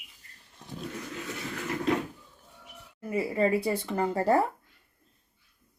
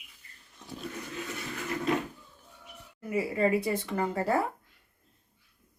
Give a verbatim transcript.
Ready చేసుకున్నాం కదా.